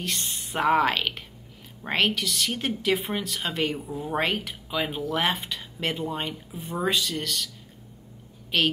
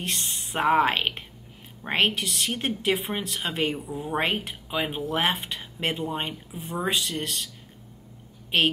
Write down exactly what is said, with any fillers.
side, right? To see the difference of a right and left midline versus